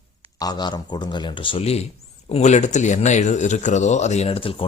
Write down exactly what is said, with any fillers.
ஆகாரம் கொடுங்கள் என்று சொல்லி, உங்களிடத்தில் என்ன இருக்கிறதோ அதை என்னிடத்தில்